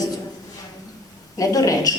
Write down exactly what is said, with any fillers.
недоречно.